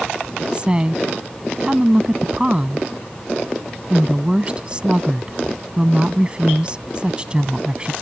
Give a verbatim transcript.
Say, come and look at the pond, and the worst sluggard will not refuse such gentle exercise.